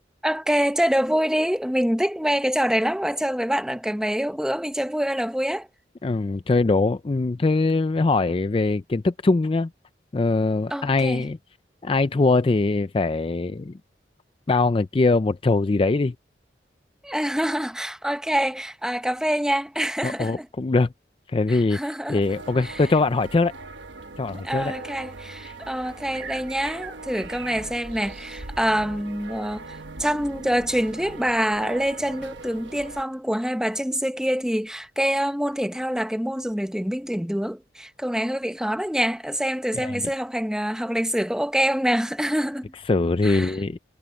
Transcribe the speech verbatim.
Ok, chơi đố vui đi. Mình thích mê cái trò đấy lắm và chơi với bạn ở cái mấy bữa mình chơi vui ơi là vui á. Ừ, chơi đố. Ừ, thế hỏi về kiến thức chung nhá. ờ, Ok, ai ai thua thì phải bao người kia một chầu gì đấy đi. ok, à, cà phê nha. Ồ, ồ, cũng được. Thế thì, thì ok, tôi cho bạn hỏi trước đấy, cho bạn hỏi trước đấy. Ok, ok, đây nhá. Thử câu này xem này. Ờm, ờ, trong ờ, truyền thuyết bà Lê Chân nữ tướng tiên phong của hai bà Trưng xưa kia thì cái ờ, môn thể thao là cái môn dùng để tuyển binh tuyển tướng. Câu này hơi bị khó đó nha. Xem thử xem ngày xưa học hành ờ, học lịch sử có ok không nào. Lịch sử thì